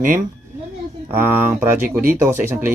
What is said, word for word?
Ang project ko dito sa isang client